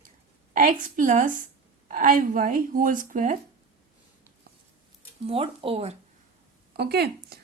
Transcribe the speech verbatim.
x plus iy whole square mod over. Okay,